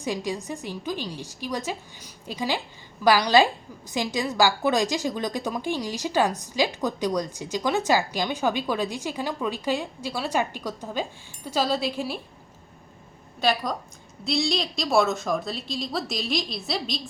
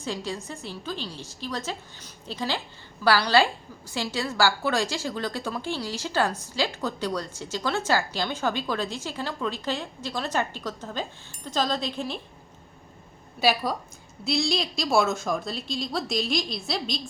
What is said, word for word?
Sentences into English. কি বলছে এখানে বাংলায় সেন্টেন্স বাক্য রয়েছে সেগুলোকে তোমাকে ইংলিশে ট্রান্সলেট করতে বলছে, যে কোনো চারটি। আমি সবই করে দিয়েছি, এখানেও পরীক্ষায় যে কোনো চারটি করতে হবে। তো চলো দেখে নিই। দেখো দিল্লি একটি বড় শহর, তাহলে কি লিখবো? Delhi is a big